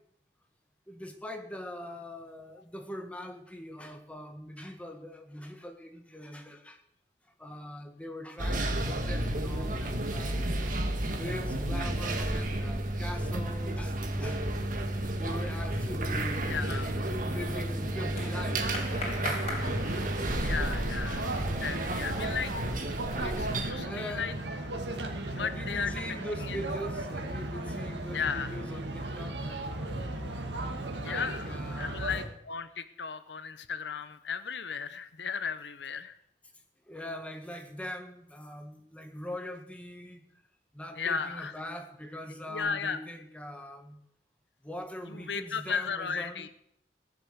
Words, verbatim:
despite the the formality of uh, medieval uh, medieval England that uh, they were trying to present, you know, uh, glitz, glamour, and uh, castles. They were actually living filthy lives. Yeah, yeah. And I mean, like, it's mostly like what Like you they can are see those depicting it. videos, like you've been seeing those Yeah, videos on TikTok of like yeah. I mean, uh, like on TikTok, on Instagram, everywhere. They are everywhere. yeah, like like them, um, like royalty not taking a Yeah, bath because yeah, um, they yeah. think um, water You wake weakens up as them a or some. royalty.